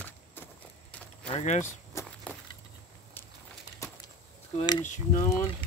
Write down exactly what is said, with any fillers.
Alright guys, let's go ahead and shoot another one.